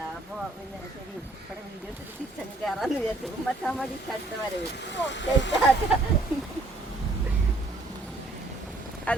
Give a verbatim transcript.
അപ്പോൾ പിന്നെ ശരി ഇവിടെ വീഡിയോ തിരിച്ചങ്ങ് കയറാന്ന് വിചാരിച്ചു പറ്റാൻ വേണ്ടി കഷ്ട വരവ്